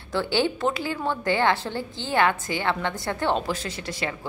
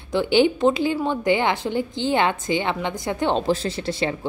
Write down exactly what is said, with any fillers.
তো এই পুটলির মধ্যে আসলে কি আছে আপনাদের সাথে অবশ্যই সেটা শেয়ার করব।